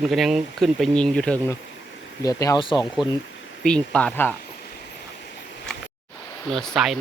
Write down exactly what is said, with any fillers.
มันก็ยังขึ้นไปยิงอยู่เทิงเนาะเหลือแต่เฮาสองคนปิ้งปลาถ่าเนื้อไซ